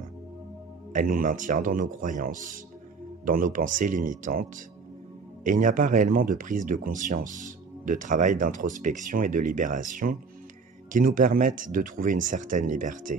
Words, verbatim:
Elle nous maintient dans nos croyances, dans nos pensées limitantes, et il n'y a pas réellement de prise de conscience, de travail d'introspection et de libération qui nous permettent de trouver une certaine liberté.